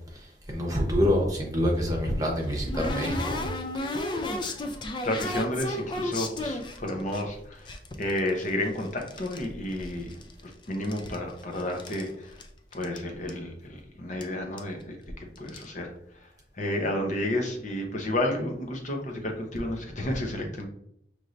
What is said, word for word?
En un futuro, sin duda que está mi plan de visitar México. Claro que sí, Andrés, incluso podemos eh, seguir en contacto y, y pues, mínimo para, para darte pues el, el, el, una idea, ¿no? de, de, de qué puedes hacer eh, a donde llegues. Y pues igual un gusto platicar contigo, no sé, que tengas excelente